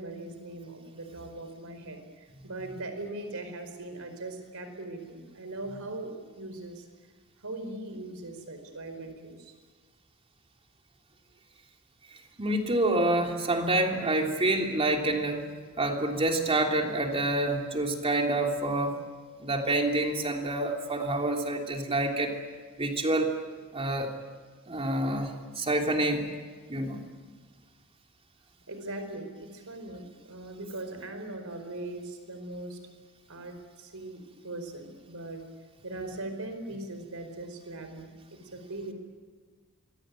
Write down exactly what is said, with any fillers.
memory's name on the top of my head, but the image I have seen are just captivating. I love how uses how he uses such vibrant hues. Me too. Uh, Sometimes I feel like and I could just start at, at uh, choose kind of uh, the paintings and uh, for hours I just like it visual uh, uh, siphoning, you know. Exactly. It's fun, no? Uh, because I'm not always the most artsy person, but there are certain pieces that just grab me. It's a feeling.